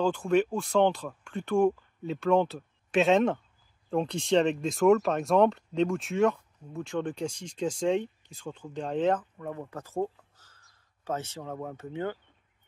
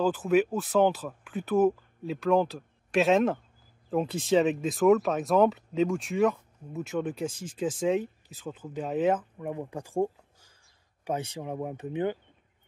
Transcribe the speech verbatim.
retrouver au centre plutôt les plantes pérennes. Donc ici avec des saules par exemple, des boutures, une bouture de cassis casseille qui se retrouve derrière, on la voit pas trop. Par ici on la voit un peu mieux.